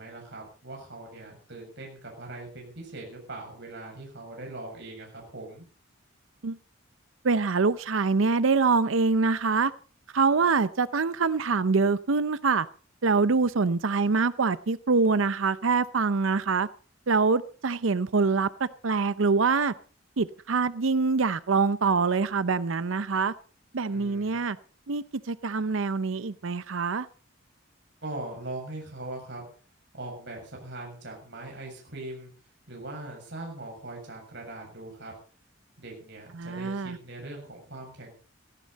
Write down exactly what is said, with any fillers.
ไหมล่ะครับว่าเขาเนี่ยตื่นเต้นกับอะไรเป็นพิเศษหรือเปล่าเวลาที่เขาได้ลองเองอะครับผมอืมเวลาลูกชายเนี่ยได้ลองเองนะคะเขาอะจะตั้งคำถามเยอะขึ้นค่ะแล้วดูสนใจมากกว่าที่ครูนะคะแค่ฟังนะคะแล้วจะเห็นผลลัพธ์แปลกๆหรือว่าผิดคาดยิ่งอยากลองต่อเลยค่ะแบบนั้นนะคะแบบอืนี้เนี่ยม มีกิจกรรมแนวนี้อีกไหมคะ ก็ลองให้เขาอะครับออกแบบสะพานจากไม้ไอศครีมหรือว่าสร้างหอคอยจากกระดาษดูครับเด็กเนี่ยจะอา ได้คิดในเรื่องของความแข็ง